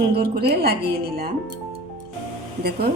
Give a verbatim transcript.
সুন্দর করে লাগিয়ে নিলাম। দেখো